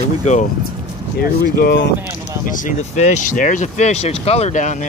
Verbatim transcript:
Here we go. Here we go. You see the fish? There's a fish. There's color down there.